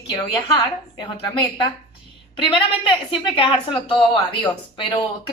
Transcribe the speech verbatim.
quiero viajar, es otra meta. Primeramente, siempre hay que dejárselo todo a Dios, pero